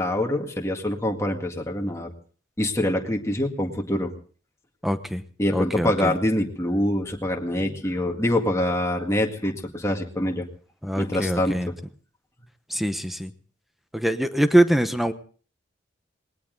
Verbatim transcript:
Tauro sería solo como para empezar a ganar historial crediticio para un futuro. Ok, Y de ok, pronto ok. pagar Disney Plus o pagar Neki o digo pagar Netflix o cosas así con ella. Ok, Mientras ok. tanto. enti- Sí, sí, sí. Ok, yo, yo creo que tenés una